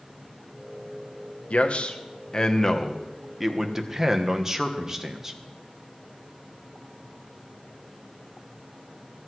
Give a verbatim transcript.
Yes and no. It would depend on circumstance.